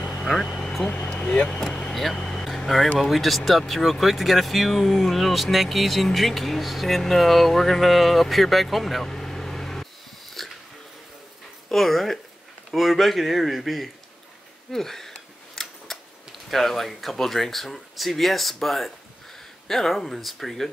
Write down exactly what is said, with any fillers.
All right, cool. Yep. Yep. All right, well, we just stopped real quick to get a few little snackies and drinkies, and uh, we're gonna appear back home now. All right, we're back at Airbnb. Whew. Got like a couple of drinks from C V S, but yeah, no, it's pretty good.